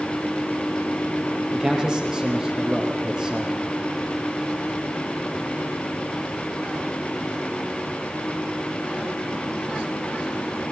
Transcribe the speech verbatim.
Countess, as soon as well, it's uh,